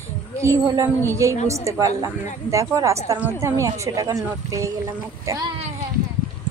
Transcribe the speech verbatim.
কি হলো আমি নিজেই বুঝতে পারলাম না। দেখো রাস্তার মধ্যে আমি একশো টাকার নোট পেয়ে গেলাম একটা।